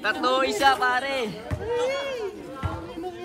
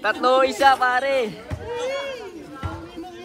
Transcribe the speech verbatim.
Tatlo, isa pare.